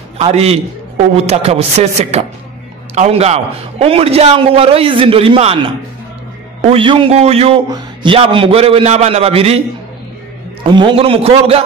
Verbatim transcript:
ari ubutaka buseseka aho ngaho. Umuryango wa Loyizi Ndorimana uyu nguyu yaba umugore we n'abana babiri umuhungu n'umukobwa